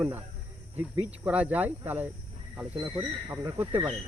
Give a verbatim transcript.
না যদি বীজ করা যায় তাহলে আলোচনা করি আপনারা করতে পারেন।